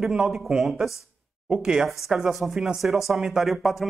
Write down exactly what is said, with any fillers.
Tribunal de Contas, o quê? A fiscalização financeira, orçamentária e patrimonial.